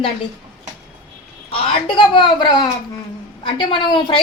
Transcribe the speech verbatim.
దండి హార్డ్గా అంటే మనం ఫ్రై